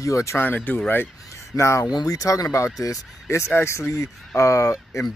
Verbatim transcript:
you are trying to do, right? Now, when we talking about this, it's actually uh, in